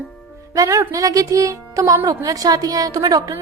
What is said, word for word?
मैंने उठने लगी थी तो मॉम रोकना चाहती हैं, तो मैं डॉक्टर